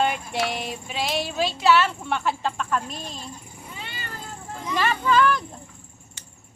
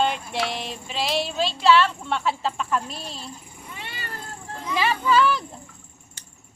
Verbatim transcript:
Birthday, Bray. Wait lang, kumakanta pa kami. Napag!